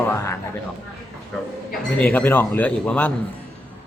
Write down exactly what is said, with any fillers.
อาหารให้พี่น้องนี่นี่ครับพี่น้องเหลืออีกประมาณ